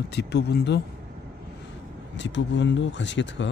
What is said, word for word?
뒷부분도 뒷부분도 가시게트가